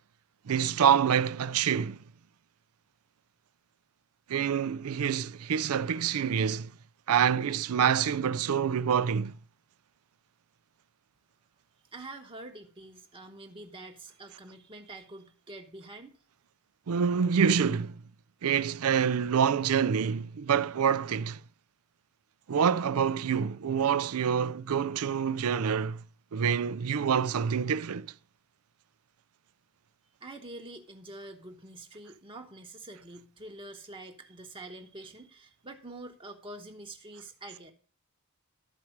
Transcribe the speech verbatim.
the Stormlight achieved. In his his epic series, and it's massive but so rewarding. I have heard it is. Uh, maybe that's a commitment I could get behind. Mm, you should. It's a long journey, but worth it. What about you? What's your go-to genre when you want something different? I really enjoy a good mystery, not necessarily thrillers like The Silent Patient, but more uh, cozy mysteries I get.